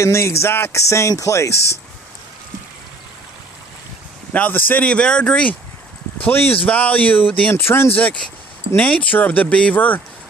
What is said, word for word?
in the exact same place. Now, the city of Airdrie, please value the intrinsic nature of the beaver